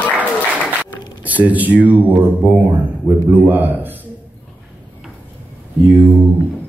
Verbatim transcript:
Since you were born with blue eyes, you